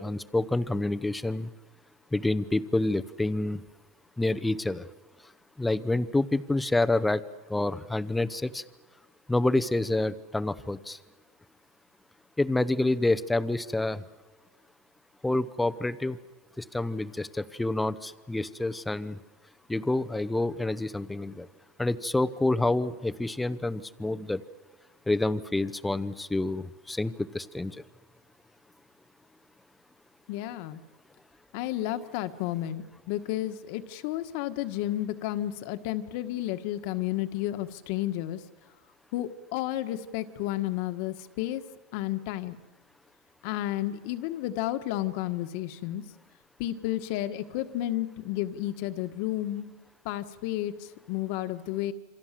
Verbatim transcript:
unspoken communication between people lifting near each other. Like when two people share a rack or alternate sets, nobody says a ton of words. Yet magically they established a whole cooperative system with just a few nods, gestures, and you go, I go, energy, something like that. And it's so cool how efficient and smooth that rhythm feels once you sync with the stranger. Yeah, I love that moment because it shows how the gym becomes a temporary little community of strangers who all respect one another's space and time. And even without long conversations, people share equipment, give each other room, pass weights, move out of the way.